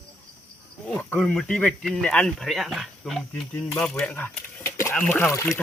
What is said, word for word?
Cô một tí về tin ăn phải ăn cả, cùng tin tin ba vẹn cả, ăn một khẩu